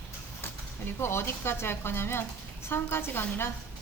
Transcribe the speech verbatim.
그리고 어디까지 할 거냐면 삼까지가 아니라